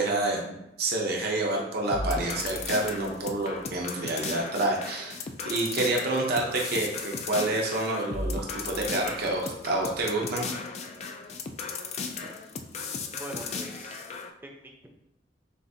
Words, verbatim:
se deja llevar por la apariencia del carro y no por lo que en realidad trae. Y quería preguntarte que, cuáles son los, los tipos de carros que a vos, a vos te gustan. Bueno,